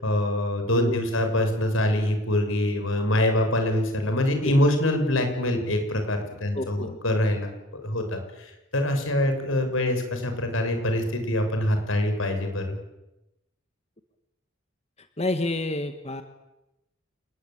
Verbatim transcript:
अ, दोन दिवसापासूनच आली ही पोरगी व आई-बापाला विसरला. म्हणजे इमोशनल ब्लॅकमेल एक प्रकारचं हो, त्यांचं हो. करायला होतात. तर अशा वेळे वेळेस कशाप्रकारे परिस्थिती आपण हाताळली पाहिजे बरं? नाही हे फार